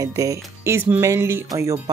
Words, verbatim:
there is mainly on your back.